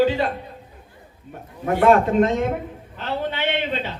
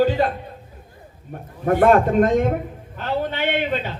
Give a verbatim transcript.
મત બા તમે નહીં આવે? હા હું નહીં આવ્યો બેટા.